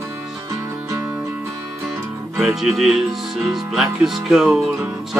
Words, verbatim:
Prejudice as black as coal and